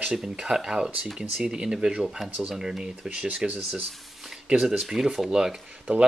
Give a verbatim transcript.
actually been cut out, so you can see the individual pencils underneath, which just gives us this gives it this beautiful look. The